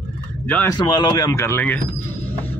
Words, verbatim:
जहाँ इस्तेमाल हो गया हम कर लेंगे।